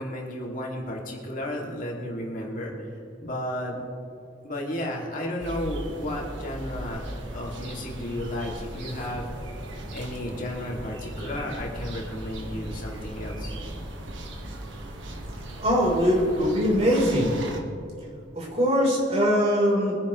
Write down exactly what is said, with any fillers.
recommend you one in particular. Let me remember. But but yeah, I don't know what genre of music do you like. If you have any genre in particular, I can recommend you something else. Oh, it would be amazing. Of course, um,